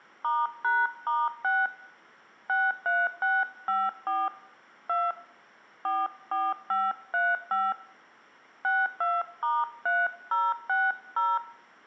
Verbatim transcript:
(no speech)